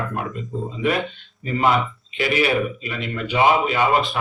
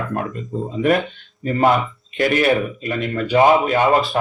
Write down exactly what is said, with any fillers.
ಮಾಡಬೇಕು ಅಂದ್ರೆ ನಿಮ್ಮ ಕೆರಿಯರ್ ಇಲ್ಲ ನಿಮ್ಮ ಜಾಬ್ ಯಾವಾಗ